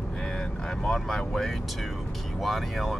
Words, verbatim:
and I'm on my way to Kewaunee, Illinois.